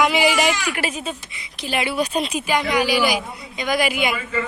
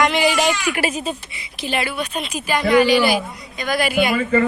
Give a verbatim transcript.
आम्ही डायरेक्ट तिकडे जिथे खिलाडू बसतात तिथे आम्ही आलेलो आहे. हे बघा रिया.